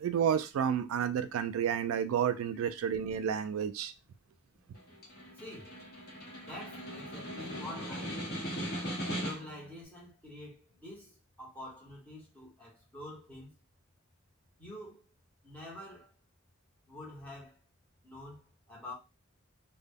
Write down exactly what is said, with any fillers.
It was from another country and I got interested in a language. See, that's exactly what I mean. Globalization creates these opportunities to explore things you never would have known about.